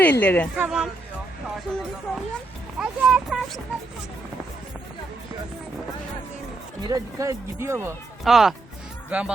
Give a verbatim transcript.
elleri. Tamam. Şunu bir koyayım. Ege sen şunları koy. Mira dikkat et, gidiyor bu. Aa. Ben